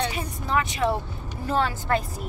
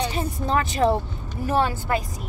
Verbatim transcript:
Intense nacho, non-spicy.